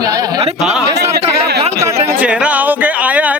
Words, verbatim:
अरे चेहरा आओगे आया है